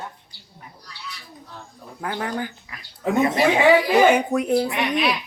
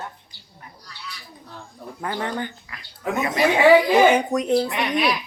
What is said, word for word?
มามามาเออมึงคุยเองดิคุยเองสิ